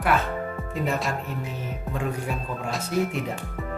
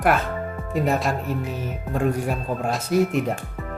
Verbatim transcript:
Apakah tindakan ini merugikan koperasi? Tidak.